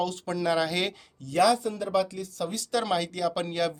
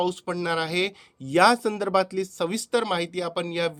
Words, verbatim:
पाऊस पडणार आहे या संदर्भातली सविस्तर माहिती आपण या